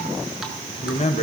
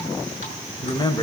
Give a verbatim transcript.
Remember,